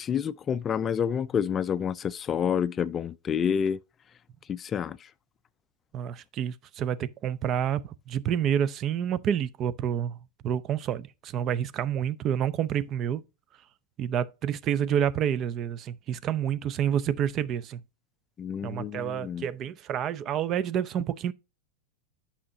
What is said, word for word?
Preciso comprar mais alguma coisa, mais algum acessório que é bom ter. O que que você acha? Eu acho que você vai ter que comprar de primeira, assim, uma película pro, pro console. Que senão vai riscar muito. Eu não comprei pro meu. E dá tristeza de olhar pra ele, às vezes, assim. Risca muito sem você perceber, assim. É uma tela que Hum, é bem frágil. A OLED deve ser um pouquinho